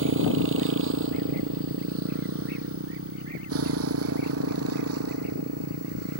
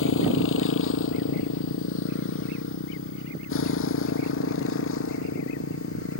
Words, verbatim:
(no speech)